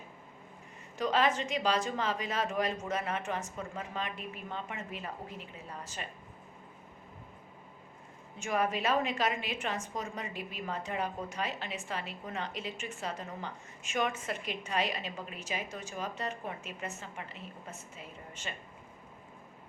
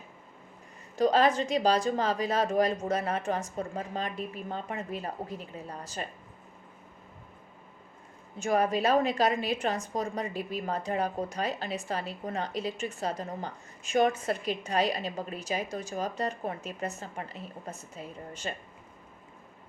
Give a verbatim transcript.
તો આ જ રીતે બાજુમાં આવેલા રોયલ વુડાના ટ્રાન્સફોર્મરમાં ડીપીમાં પણ વેલા ઉગી નીકળેલા છે. જો આ વેલાઓને કારણે ટ્રાન્સફોર્મર ડીપીમાં ધડાકો થાય અને સ્થાનિકોના ઇલેક્ટ્રિક સાધનોમાં શોર્ટ સર્કિટ થાય અને બગડી જાય તો જવાબદાર કોણ તે પ્રશ્ન પણ અહીં ઉપસ્થિત થઈ રહ્યો છે.